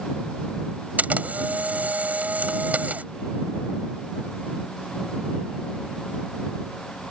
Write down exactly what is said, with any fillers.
(no speech)